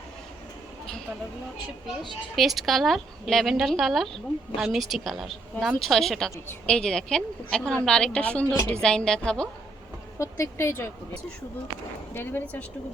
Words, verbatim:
কালারগুলো হচ্ছে paste paste colour, lavender colour আর মিষ্টি কালার। দাম ছয়শো টাকা। এই যে দেখেন, এখন আমরা আরেকটা সুন্দর ডিজাইন দেখাবো। প্রত্যেকটাই জয়পুরি, শুধু ডেলিভারি চার্জটুকু